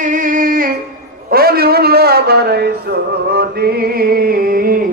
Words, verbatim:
অলিউল্লাহ বানাইছো নি